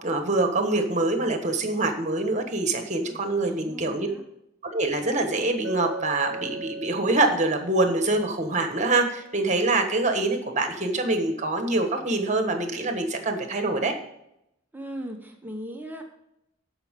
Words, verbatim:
Ờ, vừa công việc mới mà lại vừa sinh hoạt mới nữa thì sẽ khiến cho con người mình, kiểu như, có thể là rất là dễ bị ngợp và bị bị bị hối hận rồi là buồn rồi rơi vào khủng hoảng nữa ha. Mình thấy là cái gợi ý này của bạn khiến cho mình có nhiều góc nhìn hơn và mình nghĩ là mình sẽ cần phải thay đổi đấy. Ừm, mình nghĩ á